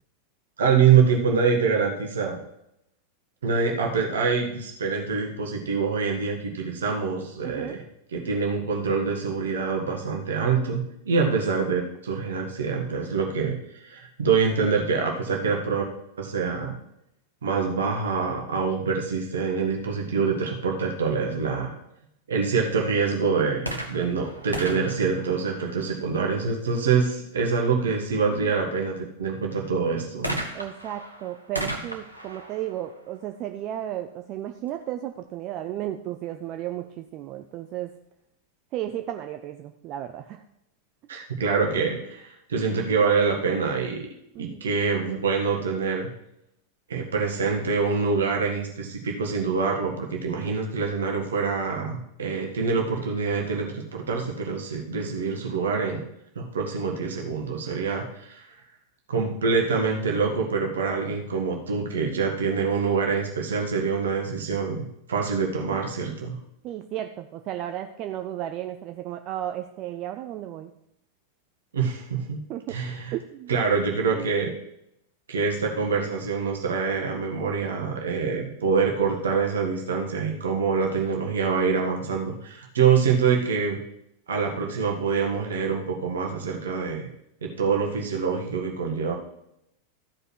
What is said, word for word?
Al mismo tiempo, nadie te garantiza, nadie, a pe- hay diferentes dispositivos hoy en día que utilizamos Ujú. eh, que tienen un control de seguridad bastante alto y a pesar de surgen accidentes, lo que doy a entender que a pesar que la probabilidad sea más baja, aún persiste en dispositivos de transporte actuales la, el cierto riesgo de, de no, de tener ciertos efectos secundarios. Entonces, es algo que sí valdría la pena tener en cuenta todo esto. Exacto, pero sí, como te digo, o sea, sería, o sea, imagínate esa oportunidad, a mí me entusiasmaría muchísimo, entonces, sí, sí tomaría el riesgo, la verdad. Claro que yo siento que vale la pena y, y Ujú. qué bueno tener eh, presente un lugar en específico sin dudarlo, porque te imaginas que el escenario fuera, eh, tiene la oportunidad de teletransportarse, pero deci- decidir su lugar en los próximos diez segundos. Sería completamente loco, pero para alguien como tú que ya tiene un lugar en especial sería una decisión fácil de tomar, ¿cierto? Sí, cierto, o sea, la verdad es que no dudaría y no estaría así como, oh, este, ¿y ahora dónde voy? Claro, yo creo que, que esta conversación nos trae a memoria eh, poder cortar esas distancias y cómo la tecnología va a ir avanzando. Yo siento de que a la próxima podríamos leer un poco más acerca de, de todo lo fisiológico que conlleva